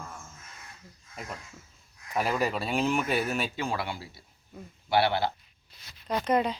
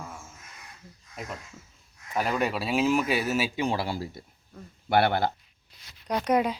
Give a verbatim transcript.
ആയിക്കോട്ടെ, തല കൂടെ ആയിക്കോട്ടെ. ഞങ്ങൾ നമുക്ക് ഇത് നെറ്റ് മൂടാൻ കംപ്ലീറ്റ്. വല വല കാക്കയുടെ